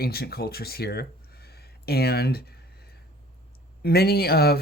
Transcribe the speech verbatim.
ancient cultures here. And many of